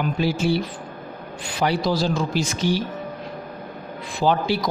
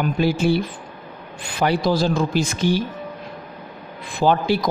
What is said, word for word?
completely five thousand రూపీస్కి forty